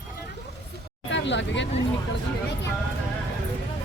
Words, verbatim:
ਘਰ ਲੱਗ ਗਿਆ ਤੂੰ ਨਿਕਲ ਕੇ